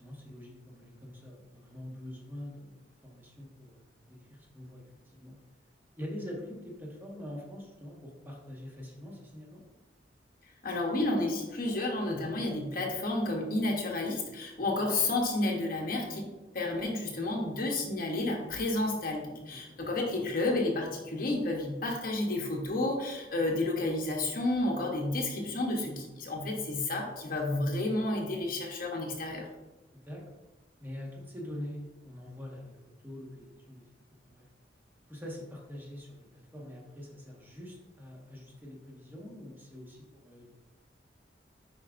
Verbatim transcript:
Non, c'est logique d'appeler comme ça. On a vraiment besoin de formation pour décrire ce qu'on voit effectivement. Il y a des applis ou des plateformes en France justement pour partager facilement ces signalements? Alors oui, il en existe plusieurs, hein, notamment il y a des plateformes comme iNaturalist ou encore Sentinelle de la mer qui permettent justement de signaler la présence d'algues. Donc en fait, les clubs et les particuliers, ils peuvent y partager des photos, euh, des localisations, encore des descriptions de ce qui... En fait, c'est ça qui va vraiment aider les chercheurs en extérieur. D'accord. Mais à toutes ces données, on envoie la, la photo, localisation, description, bref. Tout ça, c'est partagé sur les plateformes et après, ça sert juste à ajuster les prévisions ou c'est aussi pour